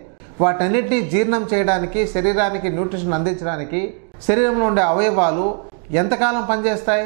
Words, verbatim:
వాటన్నిటిని జీర్ణం చేయడానికి, శరీరానికి న్యూట్రిషన్ అందించడానికి శరీరంలో ఉండే అవయవాలు ఎంతకాలం పనిచేస్తాయి?